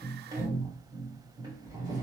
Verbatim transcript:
(no speech)